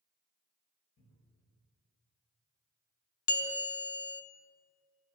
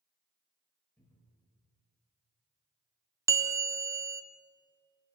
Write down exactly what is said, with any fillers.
(no speech)